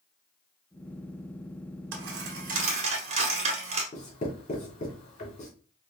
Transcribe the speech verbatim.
(no speech)